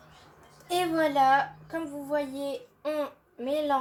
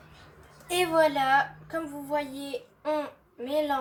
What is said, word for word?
Et voilà, comme vous voyez, on mélange.